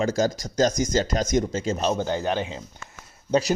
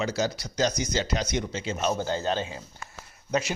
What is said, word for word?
बढ़कर सत्तासी से अट्ठासी रुपये के भाव बताए जा रहे हैं। दक्षिण